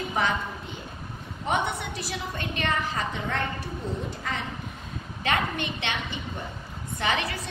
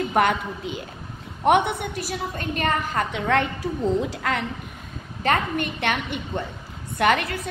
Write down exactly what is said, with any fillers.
बात होती है. All the citizens of India have the right to vote and that make them equal. सारे जो